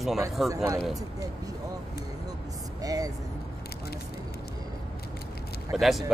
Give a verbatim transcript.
He's gonna right, hurt so one of them. Took that beat off, yeah, he'll be spazzing on the stage. Yeah. But that's.